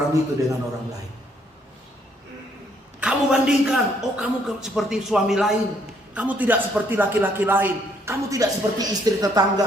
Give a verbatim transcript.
orang itu dengan orang lain. Kamu bandingkan, oh kamu seperti suami lain, kamu tidak seperti laki-laki lain, kamu tidak seperti istri tetangga.